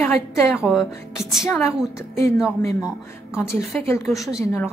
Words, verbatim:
caractère euh, qui tient la route énormément. Quand il fait quelque chose, il ne le